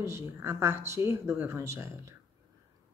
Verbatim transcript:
Hoje, a partir do Evangelho.